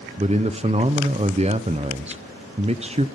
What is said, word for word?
But in the phenomena of the apennines, mixture